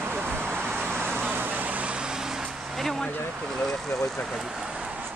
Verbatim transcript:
Era un guancho.